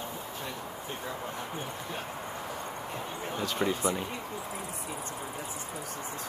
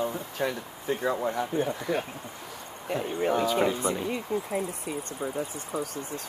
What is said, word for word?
trying to figure out what happened. Yeah, yeah. Yeah, you realize. That's pretty funny. You can kind of see it's a bird. That's as close as this